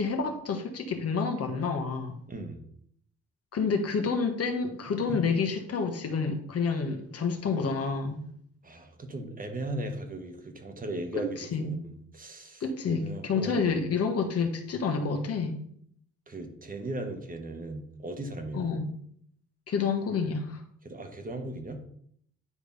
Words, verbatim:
해봤자 솔직히 백만 원도 안 나와. 음. 근데 그 돈 땡, 그 돈 내기 싫다고 지금 그냥 잠수 탄 거잖아. 아, 그 좀 애매하네 가격이 그 경찰에 얘기하기도 그치? 좀 그치? 경찰이 애매하고 이런 거 되게 듣지도 않을 것 같아. 그 제니라는 걔는 어디 사람이야? 어, 걔도 한국인이야. 걔도 아 걔도 한국이냐?